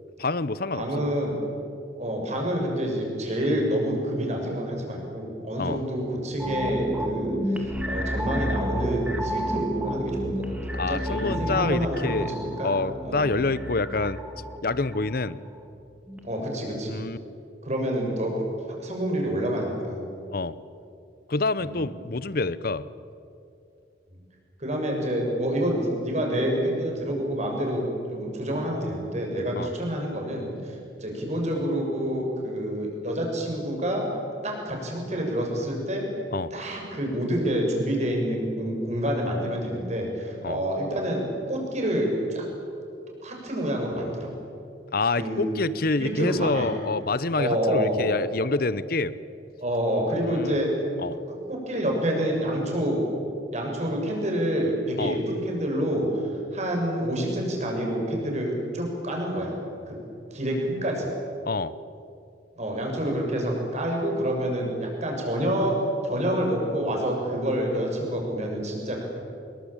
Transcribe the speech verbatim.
방은 뭐 상관없어? 방은 어 방은 근데 이제 제일 너무 급이 낮은 건 하지 말고 어느 어. 정도 고층에 그 어 전망이 나오는 스위트룸으로 하는 게 좋을 것 같아. 아, 어차피 창문 쫙 생활만 하는 이렇게 곳이니까. 어 딱 어. 열려 있고 약간 야경 보이는. 어, 그치, 그치. 음. 그러면은 더 성공률이 올라가니까. 어. 그다음에 또 뭐 준비해야 될까? 그다음에 이제 뭐 이건 네가 내 의견도 들어보고 마음대로 좀 조정하면 되는데 내가 어. 추천하는 거는 이제 기본적으로 그 여자친구가 딱 같이 호텔에 들어섰을 때 딱 어. 그 모든 게 준비되어 있는 공- 공간을 만들면 되는데 어. 어 일단은 꽃길을 쫙 하트 모양으로 만들어. 아, 이렇게 꽃길 그 길 이렇게 스위트룸 해서 방에. 어 마지막에 하트로 이렇게 야- 어. 연결되는 느낌? 어, 그리고 이제 어. 그 꽃길 옆에는 양초, 양초로 캔들을 되게 어. 예쁜 캔들로 한 오십 센티미터 단위로 캔들을 쭉 까는 거야. 그 길의 끝까지. 어. 어, 양초를 그렇게 해서 깔고 그러면은 약간 저녁, 저녁을 먹고 와서 그걸 여자친구가 보면은 진짜